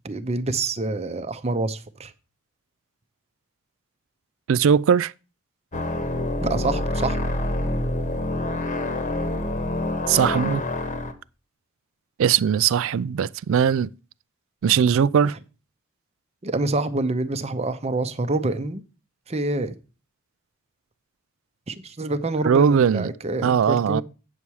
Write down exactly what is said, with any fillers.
بي- بيلبس آه، احمر واصفر. الجوكر. لا، صاحبه صاحبه. صاحبه. اسم صاحب باتمان. مش الجوكر. يا عم صاحبه اللي بيلبس أحمر أحمر وأصفر، روبن. في إيه؟ مش مش باتمان وروبن روبن. اه اه اه الكرتون.